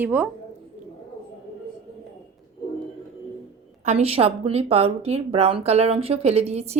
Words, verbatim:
দিব। আমি সবগুলি পাউরুটির ব্রাউন কালার অংশ ফেলে দিয়েছি।